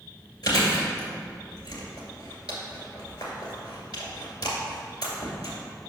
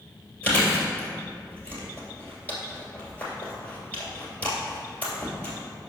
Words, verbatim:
(no speech)